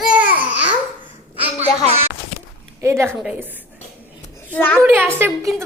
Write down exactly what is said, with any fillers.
দেখায় এই দেখেন গাইস রাতুরি আসে কিন্তু